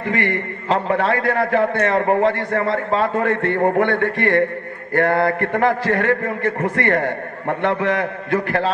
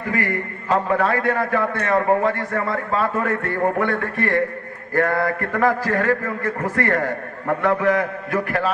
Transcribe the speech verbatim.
भी हम बधाई देना चाहते हैं। और बउआ जी से हमारी बात हो रही थी, वो बोले देखिए कितना चेहरे पे उनकी खुशी है, मतलब जो खिला